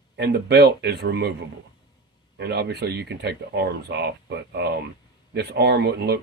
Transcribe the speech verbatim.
and the belt is removable. And obviously you can take the arms off, but um, this arm wouldn't look